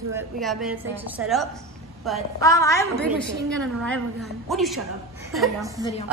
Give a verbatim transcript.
to it. We got bad things to set up, but um, I have a big machine gun and a rival gun. Would you shut up? There we go. Video.